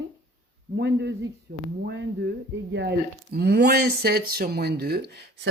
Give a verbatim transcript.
moins deux x sur moins deux égale moins sept sur moins deux. Ça